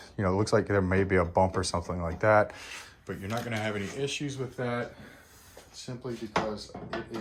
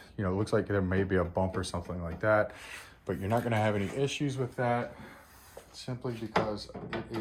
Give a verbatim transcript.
you know, it looks like there may be a bump or something like that, but you're not going to have any issues with that simply because it